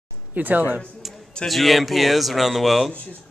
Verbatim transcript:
You tell okay. them. G M Ps around the world.